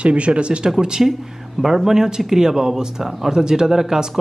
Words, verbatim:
সেই বিষয়টা চেষ্টা করছি। ভার্ব মানে হচ্ছে ক্রিয়া বা অবস্থা, অর্থাৎ যেটা দ্বারা কাজ